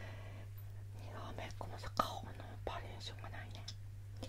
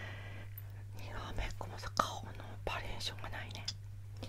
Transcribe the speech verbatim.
にはめっこもさ顔のバリエーションがないね。